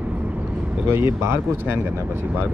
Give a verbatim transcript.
उसके बाद ये बार को स्कैन करना है, बस ये बार